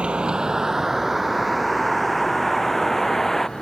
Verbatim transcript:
(no speech)